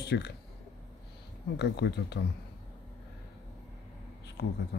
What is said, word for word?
Ну, какой-то там, сколько там.